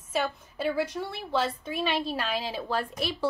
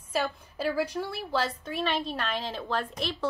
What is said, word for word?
So it originally was three ninety-nine and it was a